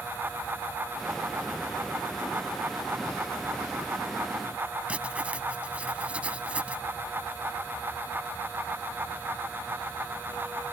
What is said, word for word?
(no speech)